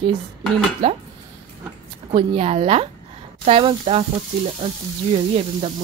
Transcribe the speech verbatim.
minutes là. Qu'on y a là. Ça va me faire un petit durer et puis